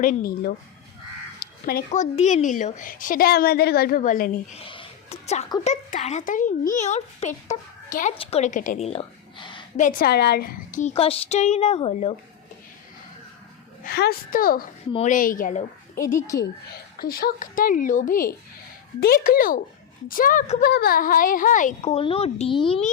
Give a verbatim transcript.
করে নিল, মানে কোদ দিয়ে নিল, সেটা আমাদের গল্পে বলেনি। তো চাকুটা তাড়াতাড়ি নিয়ে ওর পেটটা ক্যাচ করে কেটে দিল। বেচারার কী কষ্টই না হলো, হাঁস তো মরেই গেল। এদিকে কৃষক তার লোভে দেখলো, যাক বাবা, হায় হায়, কোনো ডিমই